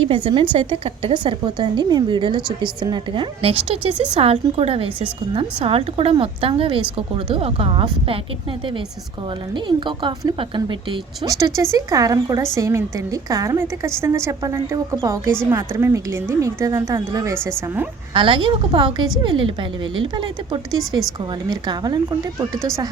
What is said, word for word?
ఈ మెజర్మెంట్స్ అయితే కరెక్ట్గా సరిపోతాయండి మేము వీడియోలో చూపిస్తున్నట్టుగా. నెక్స్ట్ వచ్చేసి సాల్ట్ని కూడా వేసేసుకుందాం. సాల్ట్ కూడా మొత్తంగా వేసుకోకూడదు, ఒక హాఫ్ ప్యాకెట్ని అయితే వేసేసుకోవాలండి, ఇంకొక హాఫ్ని పక్కన పెట్టేయచ్చు. నెక్స్ట్ వచ్చేసి కారం కూడా సేమ్ ఇంతండి. కారం అయితే ఖచ్చితంగా చెప్పాలంటే ఒక పావు కేజీ మాత్రమే మిగిలింది, మిగతాదంతా అందులో వేసేసాము. అలాగే ఒక పావు కేజీ వెల్లుల్లిపాయలు వెల్లుల్లిపాయలు అయితే పొట్టు తీసి వేసుకోవాలి, మీరు కావాలనుకుంటే పొట్టుతో సహా